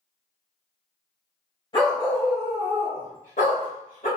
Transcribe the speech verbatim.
(no speech)